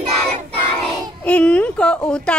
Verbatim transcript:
लगता है, इनको उतार